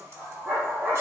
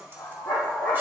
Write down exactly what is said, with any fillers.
(no speech)